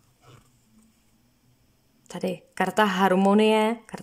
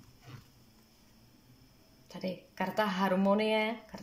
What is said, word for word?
Tady karta harmonie, karta